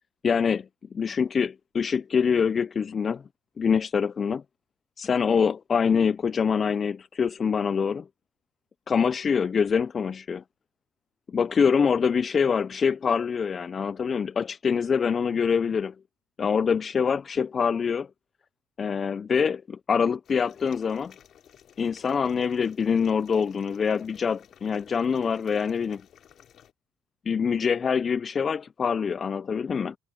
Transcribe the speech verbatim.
Yani düşün ki ışık geliyor gökyüzünden, güneş tarafından. Sen o aynayı, kocaman aynayı tutuyorsun bana doğru. Kamaşıyor, gözlerim kamaşıyor. Bakıyorum orada bir şey var, bir şey parlıyor yani. Anlatabiliyor muyum? Açık denizde ben onu görebilirim. Yani orada bir şey var, bir şey parlıyor. Ee, ve aralıklı yaptığın zaman insan anlayabilir birinin orada olduğunu veya bir can, yani canlı var veya ne bileyim bir mücevher gibi bir şey var ki parlıyor. Anlatabildim mi?